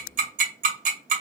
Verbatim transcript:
(no speech)